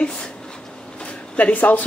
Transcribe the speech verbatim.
that is also